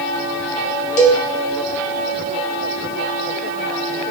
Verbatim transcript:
(no speech)